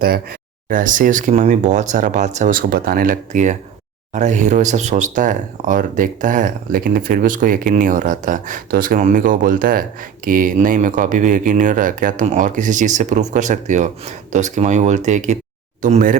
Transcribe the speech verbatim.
ऐसे ही उसकी मम्मी बहुत सारा बात सब उसको बताने लगती है। हमारा हीरो ये सब सोचता है और देखता है, लेकिन फिर भी उसको यकीन नहीं हो रहा था। तो उसकी मम्मी को वो बोलता है कि नहीं, मेरे को अभी भी यकीन नहीं हो रहा, क्या तुम और किसी चीज़ से प्रूफ कर सकती हो? तो उसकी मम्मी बोलती है कि तुम मेरे